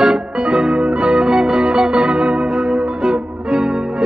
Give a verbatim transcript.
(no speech)